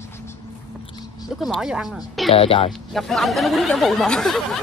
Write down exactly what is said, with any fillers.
Đút cái mỏ vô ăn à. Trời ơi trời. Gặp ông cái nó quýnh chỗ vụ mỏ.